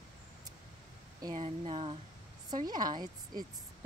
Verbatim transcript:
And uh, so yeah, it's it's